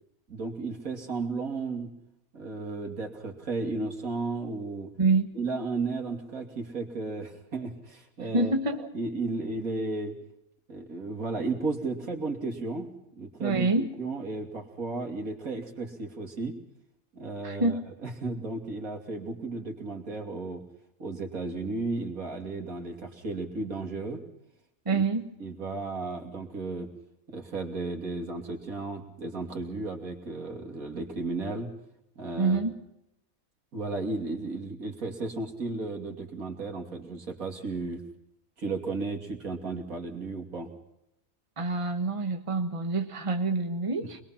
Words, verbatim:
Donc, il fait semblant euh, d'être très innocent ou Oui. il a un air en tout cas qui fait que euh, il, il- il est euh, voilà, il pose de très bonnes questions, de très bonnes Oui. questions et parfois il est très expressif aussi. Euh, donc, il a fait beaucoup de documentaires au- aux États-Unis. Il va aller dans les quartiers les plus dangereux. Il, Oui. il va donc euh, faire des, des entretiens, des entrevues avec euh, les criminels. Euh, Mhm. voilà, il, il, il fait, c'est son style de documentaire en fait. Je ne sais pas si tu le connais, tu, tu as entendu parler de lui ou pas. Ah non, j'ai pas entendu parler de lui.